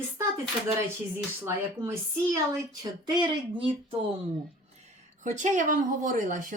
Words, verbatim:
І статиця, до речі, зійшла, яку ми сіяли чотири дні тому. Хоча я вам говорила, що